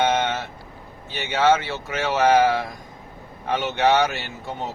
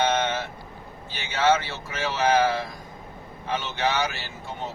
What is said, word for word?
llegar, yo creo, a, al hogar en como